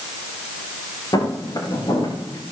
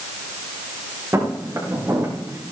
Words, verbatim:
(no speech)